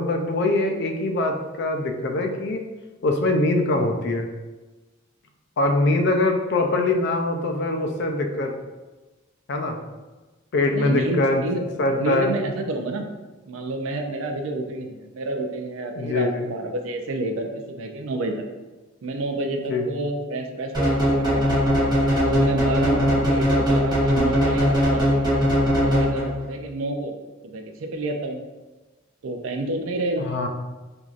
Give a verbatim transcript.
But वही है, एक ही बात का दिक्कत है कि उसमें नींद कम होती है, और नींद अगर प्रॉपरली ना हो तो फिर उससे दिक्कत है ना, पेट में नहीं नींद दिक्कत, नींद सर नींद मैं दर्द। ऐसा करूंगा ना, मान लो मैं मेरा अभी जो रूटीन है, मेरा रूटीन है अभी जी रात जी। को बारह बजे से लेकर के सुबह के नौ बजे तक। मैं नौ बजे तक ठीक। फ्रेश फ्रेश होके नहा धो के मैं बारह बजे के बाद अपनी नॉर्मली सोता हूँ। अगर सुबह के नौ हो तो सुबह के छः पे ले आता हूँ, तो टाइम तो उतना ही रहेगा। हाँ